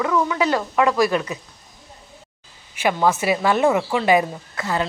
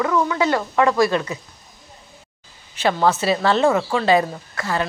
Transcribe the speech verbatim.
ഇവിടെ റൂമുണ്ടല്ലോ, അവിടെ പോയി കിടക്ക്. ഷമ്മാസിന് നല്ല ഉറക്കമുണ്ടായിരുന്നു. കാരണം